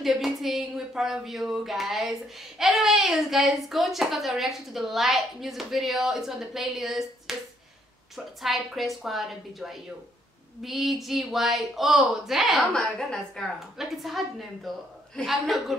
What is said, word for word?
Debuting with Proud of You, guys. Anyways, guys, go check out our reaction to the Light music video. It's on the playlist. Just type Cray Squad and B G Y O. B G Y O. Damn. Oh my goodness, girl. Like, it's a hard name though. I'm not good